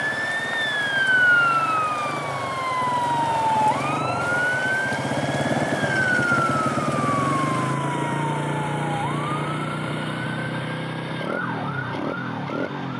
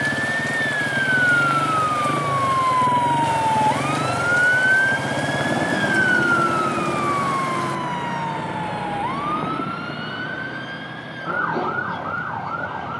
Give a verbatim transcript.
(no speech)